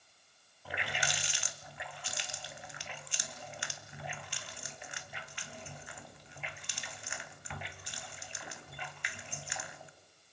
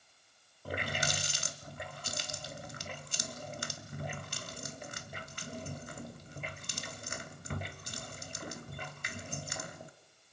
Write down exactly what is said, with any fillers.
(no speech)